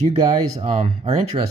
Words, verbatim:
If you guys um, are interested